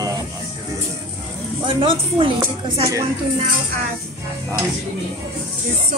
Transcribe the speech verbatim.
Or not fully, because I want to now add uh, this